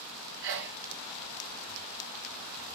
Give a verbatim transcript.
(no speech)